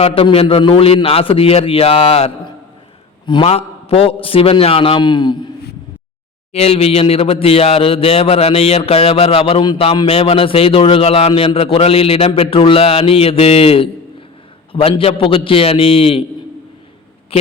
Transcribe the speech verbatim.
ஆட்டம் என்ற நூலின் ஆசிரியர் யார்? ம பொ சிவஞானம். கேள்வி எண் இருபத்தி ஆறு. தேவர் அணையர் கழவர் அவரும் தாம் மேவன செய்தொழுகலான் என்ற குறளில் இடம்பெற்றுள்ள அணி எது? வஞ்ச புகழ்ச்சி அணி.